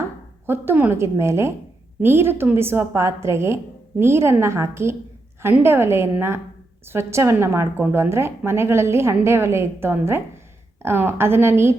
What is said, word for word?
ಹೊತ್ತು ಮುಣುಗಿದ ಮೇಲೆ ನೀರು ತುಂಬಿಸುವ ಪಾತ್ರೆಗೆ ನೀರನ್ನು ಹಾಕಿ ಹಂಡೆ ಒಲೆಯನ್ನು ಸ್ವಚ್ಛವನ್ನು ಮಾಡಿಕೊಂಡು, ಅಂದರೆ ಮನೆಗಳಲ್ಲಿ ಹಂಡೆ ಒಲೆ ಇತ್ತು ಅಂದರೆ ಅದನ್ನು ನೀಟಾಗಿ